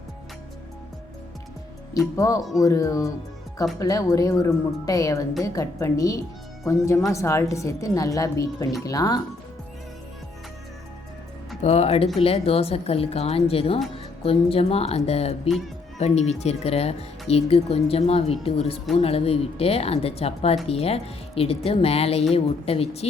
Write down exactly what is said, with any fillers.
இப்போது ஒரு கப்பில் ஒரே ஒரு முட்டையை வந்து கட் பண்ணி கொஞ்சமாக சால்ட்டு சேர்த்து நல்லா பீட் பண்ணிக்கலாம். இப்போது அடுப்பில் தோசைக்கல் காஞ்சதும் கொஞ்சமாக அந்த பீட் பண்ணி வச்சுருக்கிற எக்கு கொஞ்சமாக விட்டு ஒரு ஸ்பூன் அளவு விட்டு அந்த சப்பாத்தியை எடுத்து மேலேயே ஒட்ட வச்சு